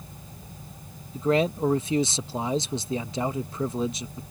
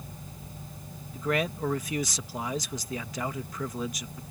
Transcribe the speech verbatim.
To grant or refuse supplies was the undoubted privilege of the